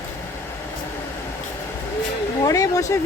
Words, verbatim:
ঘরে বসে